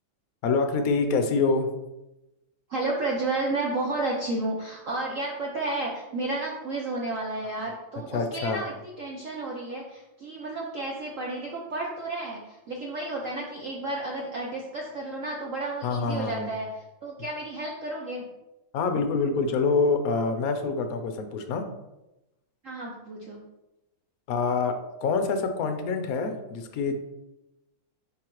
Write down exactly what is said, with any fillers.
Hello आकृति, कैसी हो? हेलो प्रज्वल, मैं बहुत अच्छी हूँ। और यार पता है, मेरा ना क्विज होने वाला है यार, तो अच्छा उसके लिए अच्छा। ना इतनी टेंशन हो रही है कि मतलब कैसे पढ़े। देखो पढ़ तो रहे हैं, लेकिन वही होता है ना कि एक बार अगर डिस्कस कर लो ना तो बड़ा वो हाँ हाँ इजी हो जाता हाँ। है। तो क्या मेरी हेल्प करोगे? हाँ बिल्कुल बिल्कुल, चलो। अ, मैं शुरू करता हूँ क्वेश्चन पूछना। हाँ हाँ, पूछो। अ, कौन सा ऐसा कॉन्टिनेंट है जिसकी